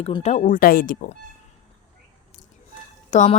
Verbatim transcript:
বেগুনটা উল্টাইয়ে দিব। তো আমার